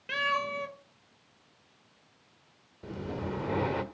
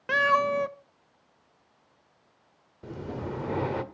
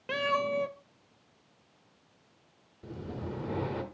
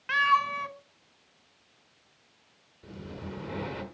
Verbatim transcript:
(no speech)